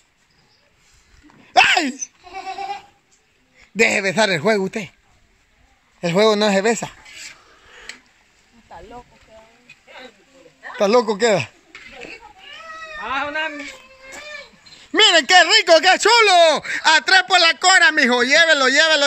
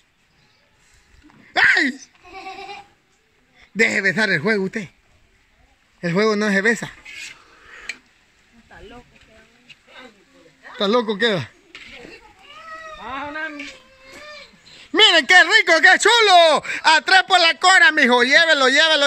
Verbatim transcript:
¡Ay! Deje besar el juego usted. El juego no se besa. Está loco queda. Está loco queda. Miren qué rico, qué chulo. Atrás por la cora, mijo. Llévelo, llévelo.